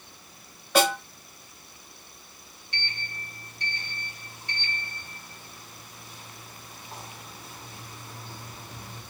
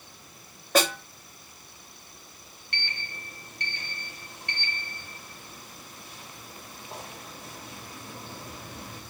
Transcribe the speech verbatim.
(no speech)